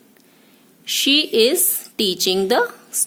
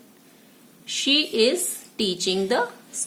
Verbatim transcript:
She is teaching the